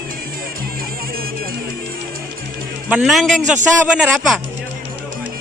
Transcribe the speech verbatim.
Menang geng Sosa bener apa?